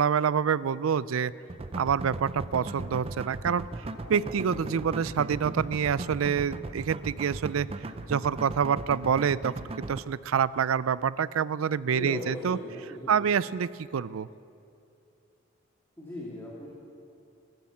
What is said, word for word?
খোলামেলাভাবে বলব যে আমার ব্যাপারটা পছন্দ হচ্ছে না। কারণ ব্যক্তিগত জীবনের স্বাধীনতা নিয়ে আসলে এখান থেকে আসলে যখন কথাবার্তা বলে তখন কিন্তু আসলে খারাপ লাগার ব্যাপারটা কেমন জানি বেড়েই জি, যায়। তো অবশ্যই। আমি আসলে কি করব? জি, আপনি